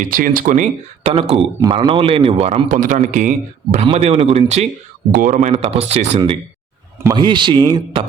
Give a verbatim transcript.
నిశ్చయించుకొని తనకు మరణం లేని వరం పొందడానికి బ్రహ్మదేవుని గురించి ఘోరమైన తపస్సు చేసింది. మహిషి తప